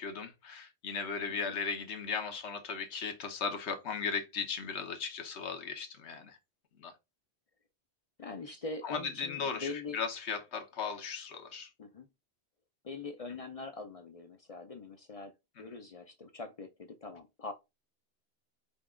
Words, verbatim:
bekliyordum. Yine böyle bir yerlere gideyim diye ama sonra tabii ki tasarruf yapmam gerektiği için biraz açıkçası vazgeçtim yani bundan. Yani, işte, Ama onun dediğin için doğru. Şu belli biraz fiyatlar pahalı şu sıralar. Hı hı. Belli Hı. önlemler alınabilir mesela, değil mi? Mesela Hı hı. diyoruz ya, işte, uçak biletleri tamam, paha